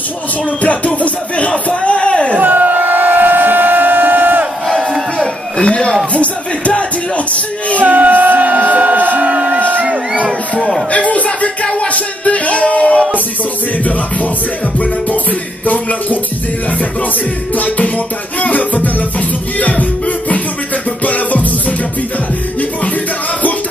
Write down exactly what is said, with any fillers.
Ce soir sur le plateau, vous avez Raphaël. Ouais. Yeah. Vous avez Daddy Lorty. Ouais. Et vous avez Kawash N D O. Si censé de rap français, après la pensée, comme la courtiser, la faire danser. Dragon mental, la fatale, la force brutale. Me peut métal, peut pas l'avoir sous ce capital.